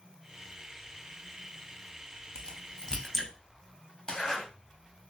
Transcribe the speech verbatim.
(no speech)